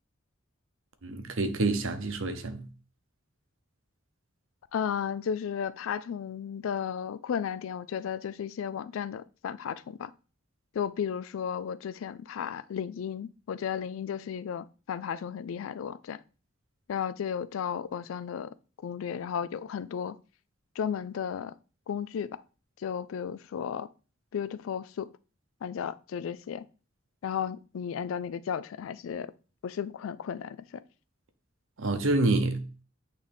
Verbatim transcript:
嗯，可以可以详细说一下吗？嗯，就是爬虫的困难点，我觉得就是一些网站的反爬虫吧。就比如说我之前爬领英，我觉得领英就是一个反爬虫很厉害的网站，然后就有照网上的攻略，然后有很多专门的工具吧，就比如说 Beautiful Soup，按照就这些，然后你按照那个教程还是不是很困难的事儿。哦，就是你。